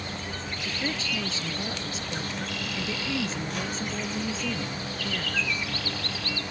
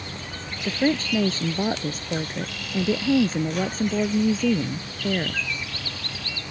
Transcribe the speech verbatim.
The French nation bought this portrait and it hangs in the Luxembourg Museum, Paris.